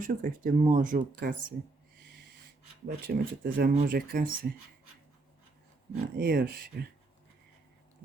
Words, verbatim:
Szukać w tym morzu kasy. Zobaczymy, co to za morze kasy. No i już się